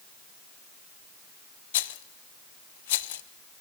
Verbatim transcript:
(no speech)